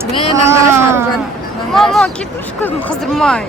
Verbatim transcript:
Мен андara Şarjan. Mama gitmiş kızım kızdırma.